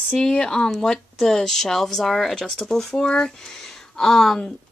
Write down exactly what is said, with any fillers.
See um, what the shelves are adjustable for. Um,